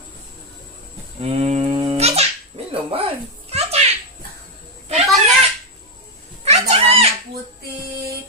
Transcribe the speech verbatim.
Hmm. Kaca! Minuman. Kaca! Depannya ada warna putih,